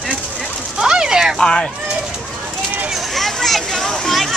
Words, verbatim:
Hi there. Hi.